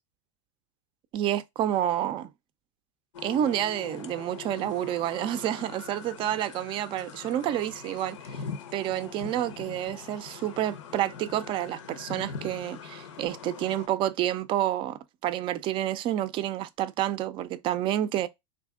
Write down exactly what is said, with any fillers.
Y es como, es un día de, de mucho laburo igual, o sea, hacerte toda la comida para... Yo nunca lo hice igual, pero entiendo que debe ser súper práctico para las personas que este, tienen poco tiempo para invertir en eso y no quieren gastar tanto, porque también que